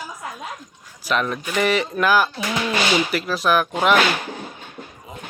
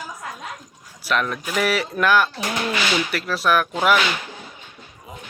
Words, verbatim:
Salad. Salad. Jadi na mm, muntik na sa kurang.